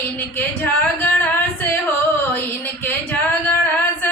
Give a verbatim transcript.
इनके झगड़ा से हो, इनके झगड़ा